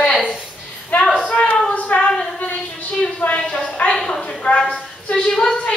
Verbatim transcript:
Now, Soraya was found in the village when she was weighing just eight hundred grams, so she was taken